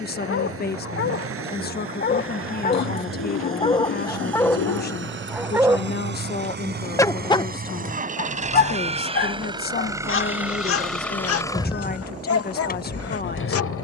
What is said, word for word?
She suddenly faced me and struck her open hand on the table with a passionate resolution, which I now saw in her for the first time. Space, that had some vile motive of his own for trying to take us by surprise.